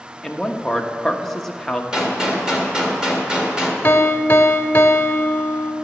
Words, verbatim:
In one part, purposes of health